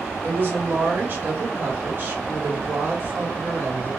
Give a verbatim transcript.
It was a large double cottage with a broad front veranda